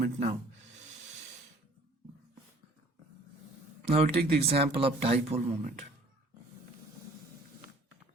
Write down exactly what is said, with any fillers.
now. Now we'll take the example of dipole moment.